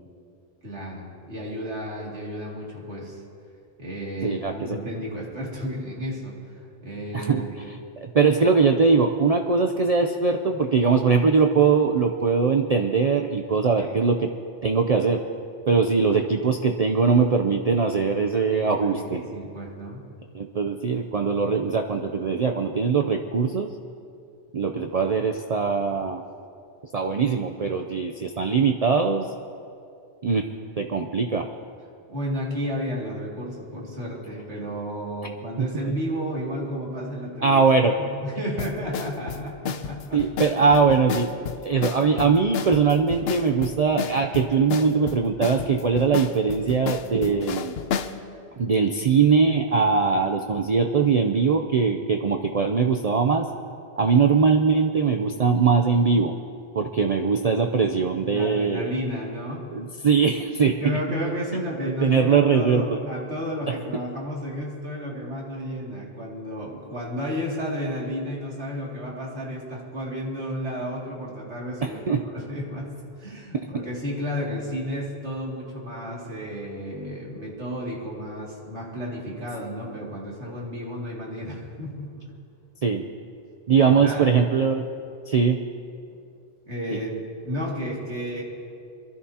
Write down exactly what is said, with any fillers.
Claro, y ayuda, y ayuda mucho, pues, eh, Sí, la que un se técnico experto en, en eso. Em, Pero es que lo que yo te digo, una cosa es que sea experto, porque digamos, por ejemplo, yo lo puedo, lo puedo entender y puedo saber qué es lo que tengo que hacer, pero si los equipos que tengo no me permiten hacer ese está ajuste, difícil, pues, ¿no? entonces sí, cuando lo, re- o sea, cuando lo que te decía, cuando tienes los recursos, lo que se puede hacer está, está buenísimo, pero si, si están limitados, mm, te complica. Bueno, aquí habían los recursos, por suerte, pero cuando es en vivo, igual como pasa en la Ah, bueno, televisión. sí, pe- ah, bueno, sí. Eso, a mí, a mí personalmente me gusta, ah, que tú en un momento me preguntabas que cuál era la diferencia de, del cine a los conciertos y en vivo, que, que como que cuál me gustaba más. A mí normalmente me gusta más en vivo, porque me gusta esa presión La de... adrenalina, ¿no? Sí, Creo, sí, creo que eso es lo que nos llena tenerlo a todo, resuelto. a todos los que trabajamos en esto, es lo que más nos llena. Cuando, cuando hay esa adrenalina y no sabes lo que va a pasar y estás corriendo de un lado a otro por tratar de resolver los problemas. Porque sí, claro, en el cine es todo mucho más eh, metódico, más, más planificado, ¿no? Pero cuando es algo en vivo no hay manera. Sí. Digamos, por Nada, ejemplo, sí, eh, sí. no, que, que